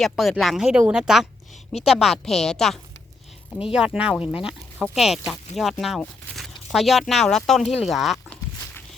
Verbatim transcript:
อย่าเปิดหลังให้ดูนะจ๊ะมีแต่บาดแผลจ้ะอันนี้ยอดเน่าเห็นไหมนะเขาแก่จัดยอดเน่าพอยอดเน่าแล้วต้นที่เหลือ